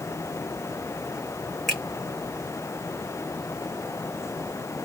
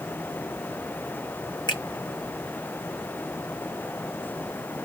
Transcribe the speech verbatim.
(no speech)